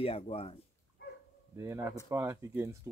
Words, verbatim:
Agora. Then after call, I get